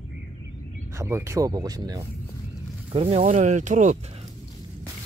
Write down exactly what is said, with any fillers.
한번 키워보고 싶네요. 그러면 오늘 두릅